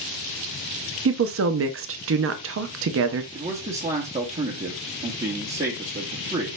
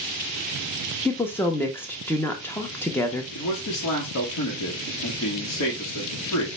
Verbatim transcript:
People so mixed do not talk together. What's this last alternative as being safest of the three?